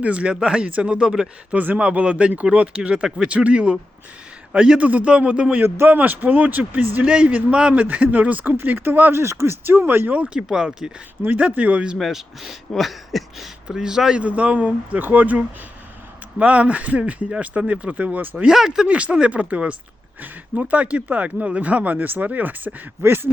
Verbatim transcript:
Не зглядаються, ну добре, то зима була, день короткий, вже так вечоріло. А їду додому, думаю, дома ж получу піздюлей від мами, ну розкомплектував же ж костюм, а йолки-палки. Ну і де ти його візьмеш? Приїжджаю додому, заходжу, мам, я штани противослав. Як ти міг штани противослав? Ну так і так, ну але мама не сварилася, висміялася.